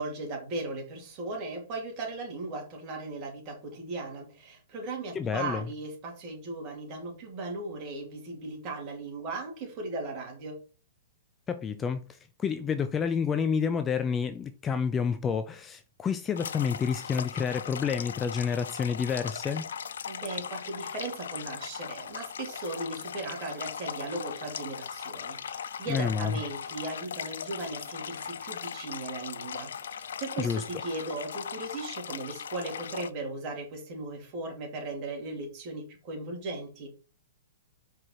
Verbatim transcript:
coinvolge davvero le persone e può aiutare la lingua a tornare nella vita quotidiana. Programmi Che bello. attuali e spazio ai giovani danno più valore e visibilità alla lingua anche fuori dalla radio. Capito. Quindi vedo che la lingua nei media moderni cambia un po'. Questi adattamenti rischiano di creare problemi tra generazioni diverse? Beh, qualche differenza può nascere, ma spesso viene superata grazie al dialogo tra generazioni. Gli Meno male. adattamenti aiutano i giovani a sentirsi più vicini alla lingua. Per questo ti Giusto. chiedo, ti incuriosisce come le scuole potrebbero usare queste nuove forme per rendere le lezioni più coinvolgenti?